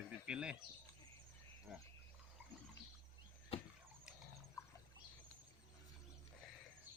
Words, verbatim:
เป็นเลย